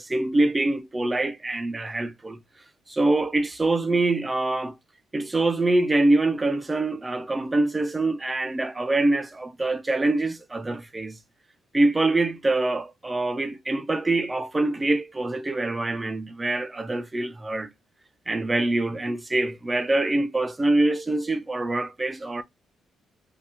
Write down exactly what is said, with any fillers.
simply being polite and uh, helpful. So it shows me uh, it shows me genuine concern, uh, compensation, and awareness of the challenges other face. People with uh, uh, with empathy often create positive environment where other feel heard and valued and safe, whether in personal relationship or workplace or